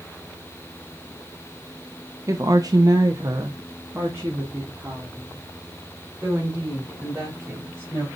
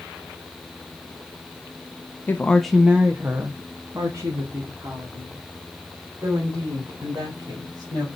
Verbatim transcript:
If Archie married her, Archie would be the paladin. Though indeed, in that case, no